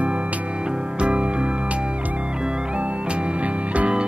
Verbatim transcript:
(no speech)